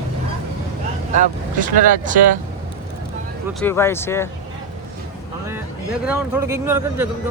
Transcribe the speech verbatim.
આ કૃષ્ણરાજ છે, પૃથ્વીભાઈ છે. અમે બેકગ્રાઉન્ડ થોડુંક ઇગ્નોર કરજો.